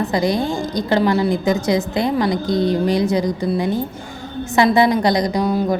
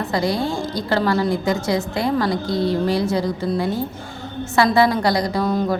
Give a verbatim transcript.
సరే ఇక్కడ మనం నిద్ర చేస్తే మనకి మేలు జరుగుతుందని, సంతానం కలగటం కూడా